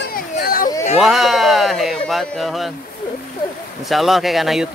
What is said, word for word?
Wah, hebat kawan. Insya Allah kayak karena YouTube.